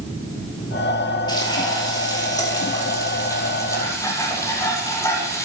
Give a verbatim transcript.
(no speech)